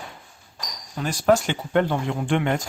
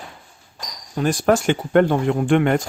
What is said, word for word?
On espace les coupelles d'environ deux mètres